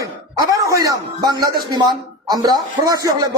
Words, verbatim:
আবারও কইলাম বাংলাদেশ বিমান আমরা প্রবাসী হলে